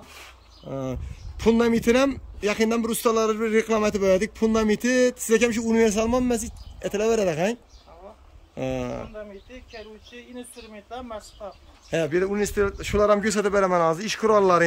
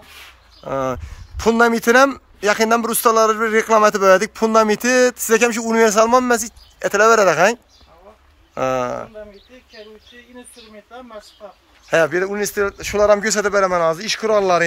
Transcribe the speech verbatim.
Fundamentin ham yaqindan bir ustalarga bir reklama etib berdik. Fundamenti siz ham shu universalman emas aytilaveradi, ha? Fundamenti, keruchi, instrumentlar, mas'ul. Ha, bir universitet shular ham ko'rsatib beraman hozir. Ish qurollari